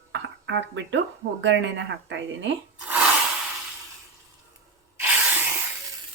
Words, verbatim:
ಹಾಕ್ಬಿಟ್ಟು ಒಗ್ಗರಣೆನ ಹಾಕ್ತಾ ಇದ್ದೀನಿ.